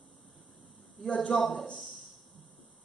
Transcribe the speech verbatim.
You are jobless.